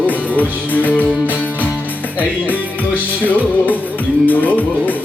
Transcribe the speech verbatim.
minnoşum, ey minnoşum, minnoşum.